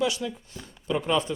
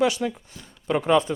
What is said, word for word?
пешник, прокрафтив